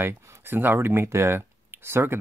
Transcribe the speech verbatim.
Since I already made the circuit